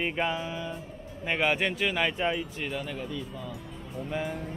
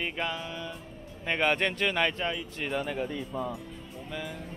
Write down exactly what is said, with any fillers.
刚那个建筑那在一起的那个地方，我们